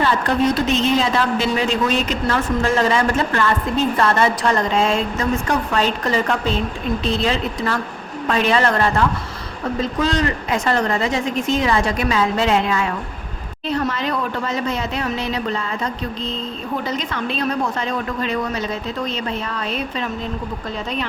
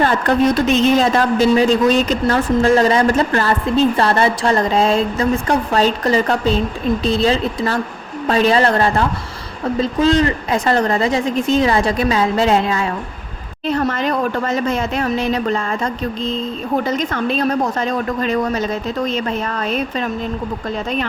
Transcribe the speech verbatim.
रात का व्यू तो देख ही लिया था, आप दिन में देखो ये कितना सुंदर लग रहा है, मतलब रात से भी ज़्यादा अच्छा लग रहा है एकदम। इसका वाइट कलर का पेंट इंटीरियर इतना बढ़िया लग रहा था और बिल्कुल ऐसा लग रहा था जैसे किसी राजा के महल में रहने आया हो। ये हमारे ऑटो वाले भैया थे, हमने इन्हें बुलाया था क्योंकि होटल के सामने ही हमें बहुत सारे ऑटो खड़े हुए मिल गए थे, तो ये भैया आए, फिर हमने इनको बुक कर लिया था। यहाँ